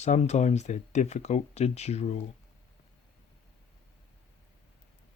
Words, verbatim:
Sometimes they're difficult to draw.